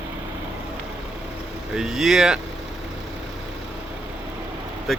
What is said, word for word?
Є такі